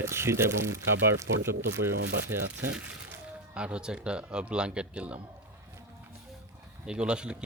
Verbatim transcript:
Bedsheet এবং cover পর্যাপ্ত পরিমাণ বাসায় আছে, আর হচ্ছে একটা ব্ল্যাঙ্কেট কিনলাম। এগুলো আসলে